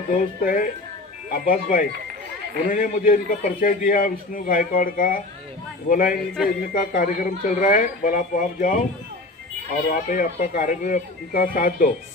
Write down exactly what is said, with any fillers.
दोस्त है अब्बास भाई, उन्होंने मुझे इनका परिचय दिया विष्णु गायकवाड़ का। बोला इनका इनका कार्यक्रम चल रहा है, बोला आप वहाँ जाओ और वहाँ पे आपका कार्यक्रम का साथ दो।